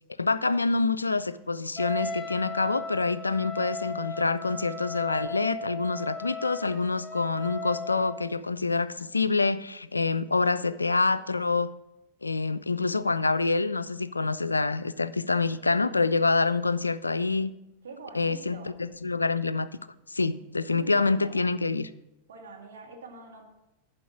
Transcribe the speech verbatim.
Va cambiando mucho las exposiciones que tiene a cabo, pero ahí también puedes encontrar conciertos de ballet, algunos gratuitos, algunos con un costo que yo considero accesible, em, obras de teatro, em, incluso Juan Gabriel, no sé si conoces a este artista mexicano, pero llegó a dar un concierto ahí. Qué Eh, siento que bonito. es un lugar emblemático. Sí, definitivamente tienen que ir. Bueno, amiga, he tomado nota.